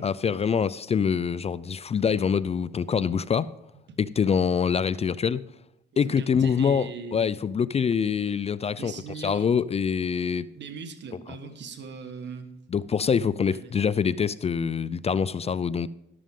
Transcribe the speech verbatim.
à faire vraiment un système euh, genre full dive en mode où ton corps ne bouge pas et que tu es dans la réalité virtuelle et que tes mouvements, ouais, il faut bloquer les, les interactions entre ton cerveau et les muscles donc, avant qu'ils soient. Donc pour ça, il faut qu'on ait déjà fait des tests euh, littéralement sur le cerveau. Donc